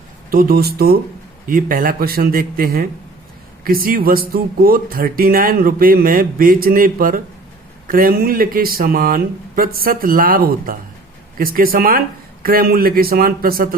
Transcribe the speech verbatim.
तो दोस्तों ये पहला क्वेश्चन देखते हैं। किसी वस्तु को थर्टी नाइन रुपए में बेचने पर क्रय मूल्य के समान प्रतिशत लाभ होता है। किसके समान? क्रय मूल्य के समान प्रतिशत